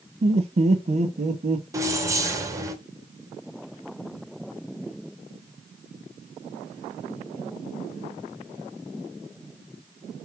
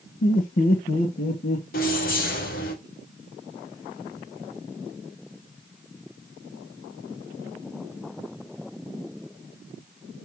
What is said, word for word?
(no speech)